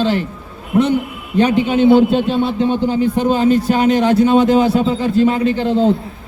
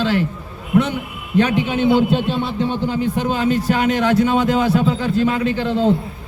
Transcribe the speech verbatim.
आहे. म्हणून या ठिकाणी मोर्चाच्या माध्यमातून आम्ही सर्व अमित शहा ने राजीनामा द्यावा अशा प्रकारची मागणी करत आहोत.